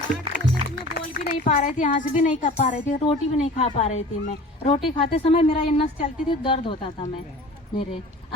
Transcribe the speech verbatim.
मैं बोल भी नहीं पा रही थी, हंस भी नहीं कर पा रही थी, रोटी भी नहीं खा पा रही थी। मैं रोटी खाते समय मेरा ये नस चलती थी, दर्द होता था मैं मेरे